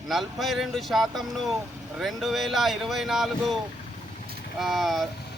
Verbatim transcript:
నలభై రెండు శాతంను రెండు వేల ఇరవై నాలుగు